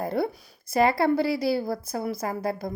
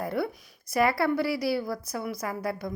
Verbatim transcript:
శాకంబరీదేవి ఉత్సవం సందర్భం